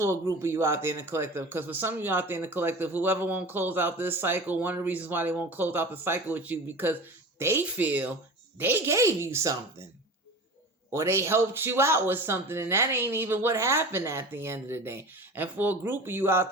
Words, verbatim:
a group of you out there in the collective, because for some of you out there in the collective, whoever won't close out this cycle, one of the reasons why they won't close out the cycle with you, because they feel they gave you something or they helped you out with something, and that ain't even what happened at the end of the day. And for a group of you out